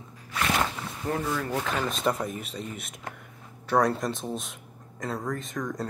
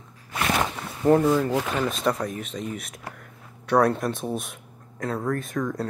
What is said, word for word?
Wondering what kind of stuff I used. I used drawing pencils, an eraser, and